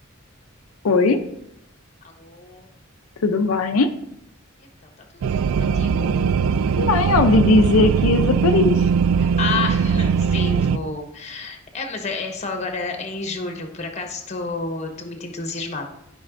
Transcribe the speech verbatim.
Oi, Alô? tudo bem? Então, está tudo bem contigo? Bem, ouvi dizer que ias a Paris. Ah, sim, vou. É, mas é, é só agora em julho, por acaso estou estou muito entusiasmado.